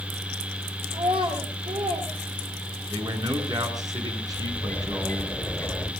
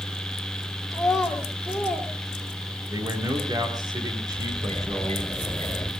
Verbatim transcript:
They were no doubt sitting cheap but dull,